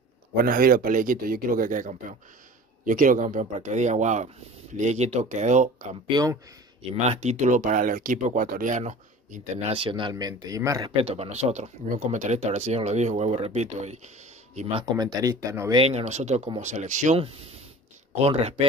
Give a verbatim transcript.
Buenas vibras para el Quito, yo quiero que quede campeón. Yo quiero campeón para que diga, wow, el Quito quedó campeón y más títulos para el equipo ecuatoriano internacionalmente. Y más respeto para nosotros. Un comentarista brasileño lo dijo, huevo, repito, y, y más comentaristas nos ven a nosotros como selección con respeto.